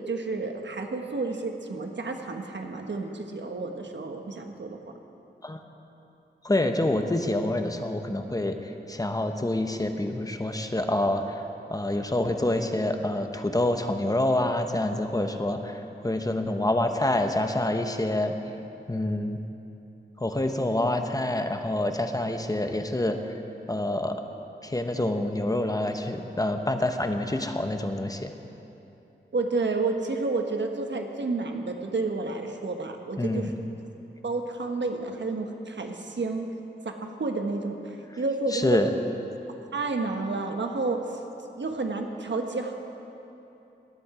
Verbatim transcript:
就是还会做一些什么家常菜吗？就你自己偶尔的时候不想做的话。会，就我自己偶尔的时候，我可能会想要做一些，比如说是呃呃，有时候我会做一些呃土豆炒牛肉啊这样子，或者说会做那种娃娃菜，加上一些嗯，我会做娃娃菜，然后加上一些也是呃偏那种牛肉拿来去呃拌在饭里面去炒那种东西。我对我其实我觉得做菜最难的，对于我来说吧，我觉得就是嗯，煲汤类的，还有那种海鲜杂烩的那种，有的时候我觉得是，太难了，然后又很难调节好